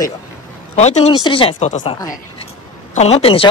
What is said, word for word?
ホワイトニングしてるじゃないですか、お父さん。はい。金持ってんでしょ？